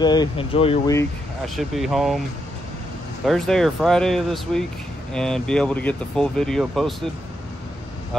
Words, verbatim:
Enjoy your week. I should be home Thursday or Friday of this week and be able to get the full video posted.